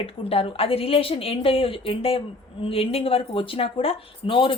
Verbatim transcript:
పెట్టుకుంటారు. అది relation end end ending వరకు వచ్చినా కూడా నోరు